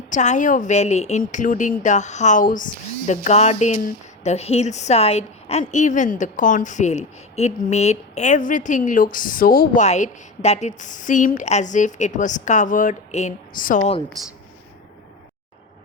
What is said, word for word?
entire valley, including the house, the garden, the hillside, and even the cornfield. It made everything look so white that it seemed as if it was covered in salt.